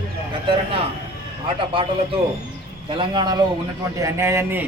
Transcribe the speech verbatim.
గద్దరన్న ఆట పాటలతో తెలంగాణలో ఉన్నటువంటి అన్యాయాన్ని